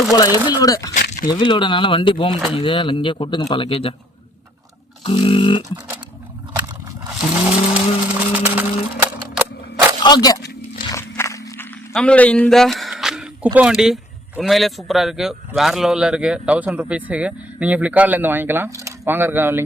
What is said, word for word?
போல எவிலோட எவிலோடனால வண்டி போக மாட்டேங்குது. இங்கே கொட்டுங்க பல கேஜா. ஓகே, நம்மளோட இந்த குப்பை வண்டி உண்மையிலே சூப்பராக இருக்குது, வேறு லெவலில் இருக்குது. தௌசண்ட் ருபீஸுக்கு நீங்கள் ஃப்ளிப்கார்ட்லேருந்து வாங்கிக்கலாம். வாங்க இருக்க லிங்க்